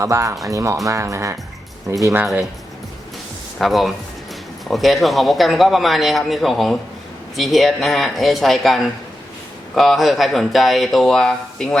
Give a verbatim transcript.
มาบ้างอันนี้เหมาะมากนะฮะนี่ดีมากเลยครับผมโอเคส่วนของโปรแกรมก็ประมาณนี้ครับในส่วนของ จี พี เอส นะฮะให้ใช้กันก็ถ้าใครสนใจตัว ThinkWare